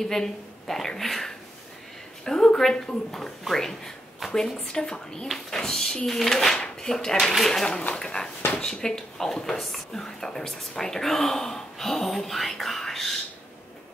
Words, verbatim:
even better. Oh, Gwen, ooh, green. Gwen Stefani. She picked everything. I don't want to look at that. She picked all of this. Oh, I thought there was a spider. Oh my gosh.